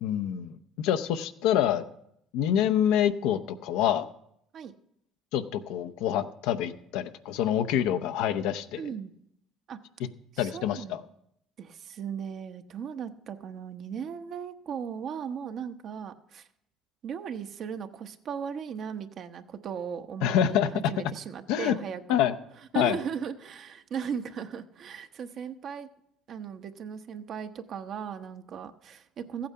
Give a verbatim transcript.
うん。じゃあ、そしたら、にねんめ以降とかは、はい。ちょっとこう、ご飯食べ行ったりとか、そのお給料が入り出して、うん。あ、行ったりしてましそうた？ですね。どうだったかな？ に 年目以降はもうなんか、料理するのコスパ悪いなみたいなことを思い始めてしまって、早くも。はい。はい。なんかそう、先輩、あの別の先輩とかが、なんか、え、この